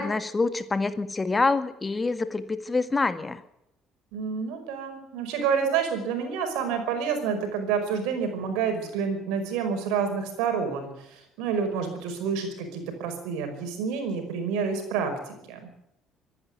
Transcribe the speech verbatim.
знаешь, лучше понять материал и закрепить свои знания. М, ну да. Вообще говоря, знаешь, вот для меня самое полезное- это когда обсуждение помогает взглянуть на тему с разных сторон. Ну или вот, может быть, услышать какие-то простые объяснения, примеры из практики.